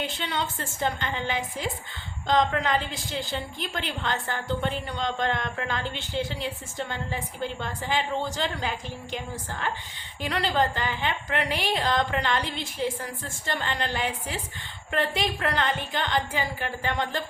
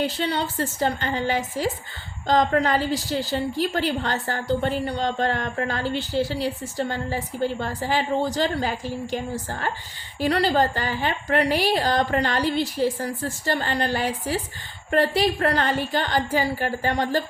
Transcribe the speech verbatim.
Of system analysis, प्रणाली विश्लेषण की परिभाषा। तो प्रणाली विश्लेषण या सिस्टम एनालिसिस की परिभाषा है रोजर मैकलिन के अनुसार। इन्होंने बताया है प्रणय प्रणाली विश्लेषण सिस्टम एनालिसिस प्रत्येक प्रणाली का अध्ययन करता है, मतलब